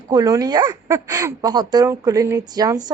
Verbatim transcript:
Colonia بحط لهم كولونيا جانسون.